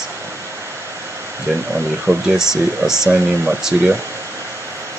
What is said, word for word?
Then on the object, say assign new material.